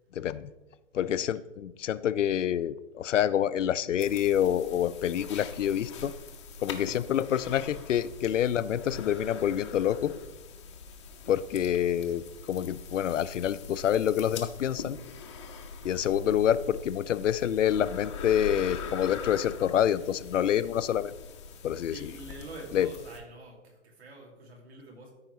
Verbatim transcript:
Depende. Porque sien- siento que, o sea, como en la serie o, o en películas que yo he visto, como que siempre los personajes que, que leen las mentes se terminan volviendo locos, porque como que, bueno, al final tú sabes lo que los demás piensan, y en segundo lugar porque muchas veces leen las mentes como dentro de cierto radio, entonces no leen una solamente, por así decirlo. Y leerlo de Leen. todos. Ay, no, qué, qué feo escuchar miles de voces.